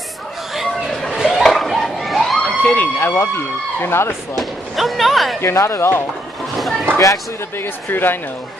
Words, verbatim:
I'm kidding. I love you. You're not a slut. I'm not. You're not at all. You're actually the biggest prude I know.